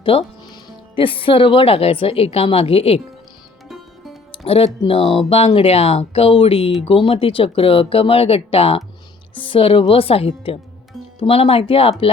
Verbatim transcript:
तर ते सर्व टाकायचं एकामागे एक. रत्न, बांगड्या, कवडी, गोमती चक्र, कमळगट्टा, सर्व साहित्य. तुम्हाला माहिती आहे आपल्या